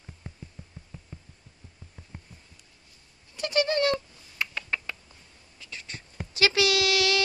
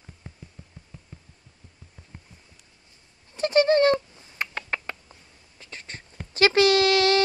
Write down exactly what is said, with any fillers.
Chippy!